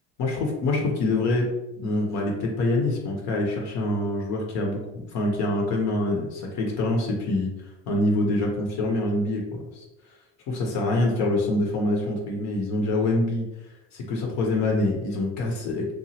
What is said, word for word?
Moi, je trouve, moi, je trouve qu'il devrait, on, on va aller peut-être pas Yanis, mais en tout cas aller chercher un joueur qui a beaucoup, enfin, qui a un- quand même une sacrée expérience et puis un niveau déjà confirmé en N B A, quoi. Je trouve que ça sert à rien de faire le centre de formation, entre guillemets. Ils ont déjà Wemby, c'est que sa troisième année. Ils ont cassé,